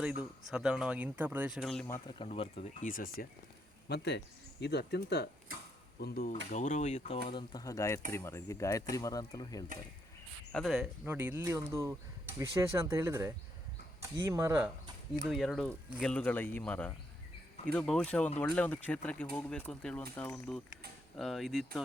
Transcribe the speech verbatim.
ಇದು ಸಾಧಾರಣವಾಗಿ ಇಂಥ ಪ್ರದೇಶಗಳಲ್ಲಿ ಮಾತ್ರ ಕಂಡುಬರ್ತದೆ ಈ ಸಸ್ಯ. ಮತ್ತು ಇದು ಅತ್ಯಂತ ಒಂದು ಗೌರವಯುತವಾದಂತಹ ಗಾಯತ್ರಿ ಮರ, ಇದಕ್ಕೆ ಗಾಯತ್ರಿ ಮರ ಅಂತಲೂ ಹೇಳ್ತಾರೆ. ಆದರೆ ನೋಡಿ ಇಲ್ಲಿ ಒಂದು ವಿಶೇಷ ಅಂತ ಹೇಳಿದರೆ ಈ ಮರ, ಇದು ಎರಡು ಗೆಲ್ಲುಗಳ ಈ ಮರ, ಇದು ಬಹುಶಃ ಒಂದು ಒಳ್ಳೆಯ ಒಂದು ಕ್ಷೇತ್ರಕ್ಕೆ ಹೋಗಬೇಕು ಅಂತ ಹೇಳುವಂಥ ಒಂದು ಇದಿತ್ತು